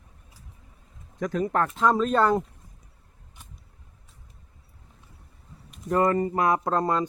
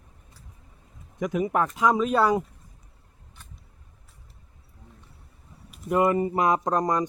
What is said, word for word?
จะถึงปากถ้ำหรือยังเดินมาประมาณ